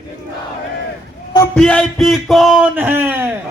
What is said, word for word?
VIP कौन है?